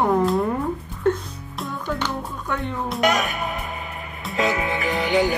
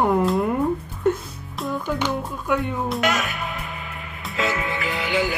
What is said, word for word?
Aww. Nakakaloka kayo.